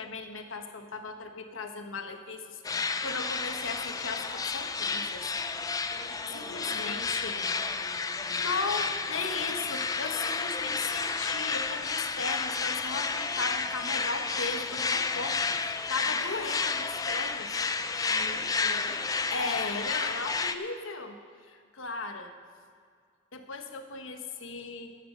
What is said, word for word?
alimentação estava me trazendo malefícios, quando eu comecei a sentir as consequências. Simplesmente, não, nem isso, eu simplesmente sentia que as pernas, elas não aguentavam carregar o peso do meu corpo, estava doendo as pernas. É, horrível. Claro, depois que eu conheci